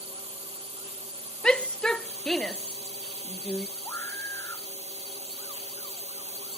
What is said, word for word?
Mister Penis, do